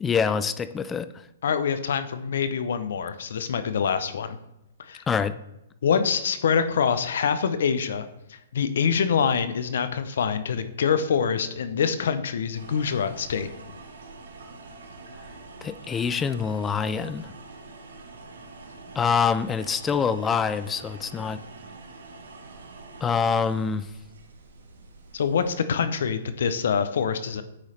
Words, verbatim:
Yeah, let's stick with it. All right, we have time for maybe one more, so this might be the last one. All right. Once spread across half of Asia, the Asian lion is now confined to the Gir forest in this country's Gujarat state. The Asian lion. Um, and it's still alive, so it's not. Um. So what's the country that this uh, forest is in?